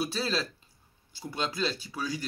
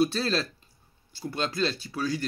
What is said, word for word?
Côté, la, ce qu'on pourrait appeler la typologie des